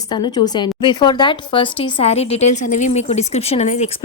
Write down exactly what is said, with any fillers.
ఇస్తాను, చూసేయండి. Before that first ఈ శారీ డీటెయిల్స్ అనేవి మీకు డిస్క్రిప్షన్ అనేది ఎక్స్ప్లెయిన్